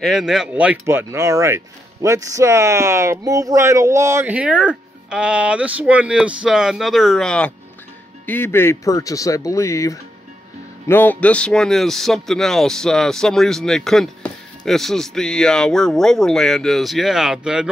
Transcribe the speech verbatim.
and that like button. All right, let's uh, move right along here. Uh, this one is uh, another uh, eBay purchase, I believe. No, this one is something else. Uh, some reason they couldn't. This is the uh, where Roverland is. Yeah, the